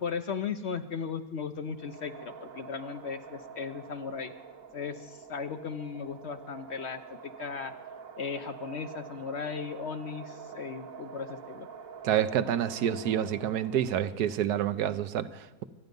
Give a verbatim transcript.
por eso mismo es que me gustó, me gustó mucho el Sekiro, porque literalmente es, es, es de samurái. Es algo que me gusta bastante, la estética eh, japonesa, samurái, onis, eh, por ese estilo. Sabes katana sí o sí, básicamente, y sabes que es el arma que vas a usar.